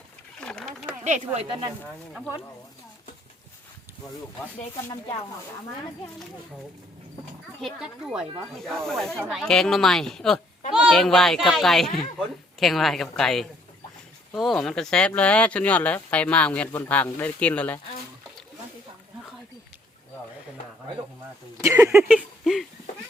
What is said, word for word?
เด็ดถ้วยตอนนั้นน้ำพ้นเด็กกับน้ำเจ้าหอมเอามาเห็ดจักถ้วยบ่เห็ดจักถ้วยเขาไหนแกงหน่อไม้เออแกงวายกับไก่แกงวายกับไก่โอ้มันก็แซ่บเลยชุดยอดแล้วไปมาเห็ดบนพังได้กินเลยแหละ